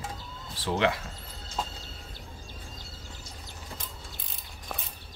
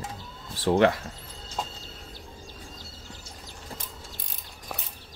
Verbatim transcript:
熟噶。